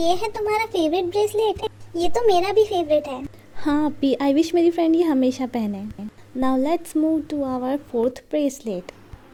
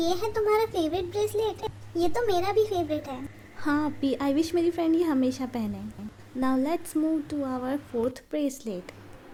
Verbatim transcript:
ये है तुम्हारा फेवरेट ब्रेसलेट? ये तो मेरा भी फेवरेट है। हाँ अपी, आई विश मेरी फ्रेंड ये हमेशा पहने। Now let's move to our fourth bracelet.